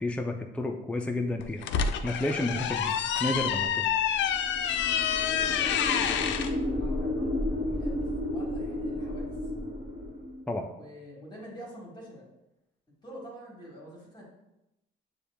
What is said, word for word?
في شبكه طرق كويسه جدا فيها، ما تلاقيش المسافه دي، نادر لما تشوفها. طبعا ودايما دي اصلا منتشره. الطرق طبعا بيبقى وظيفتها